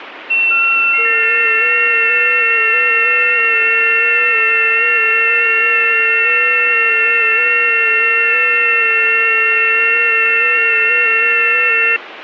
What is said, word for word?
(no speech)